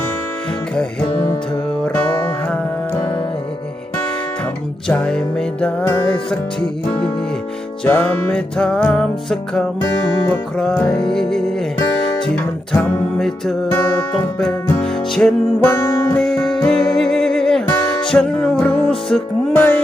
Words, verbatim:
แค่เห็นเธอร้องไห้ทำใจไม่ได้สักทีจะไม่ถามสักคำว่าใครที่มันทำให้เธอต้องเป็นเช่นวันนี้ฉันรู้สึกไม่